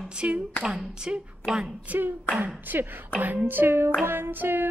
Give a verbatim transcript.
two, one, two, one, two, one, two, one, two, one, two.